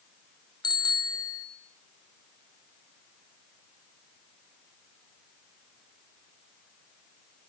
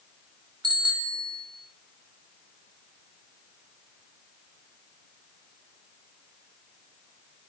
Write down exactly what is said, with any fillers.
(no speech)